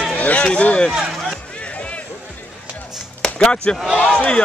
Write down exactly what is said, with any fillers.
Yes, he did. Gotcha. See ya.